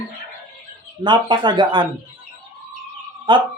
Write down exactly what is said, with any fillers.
napakagaan. At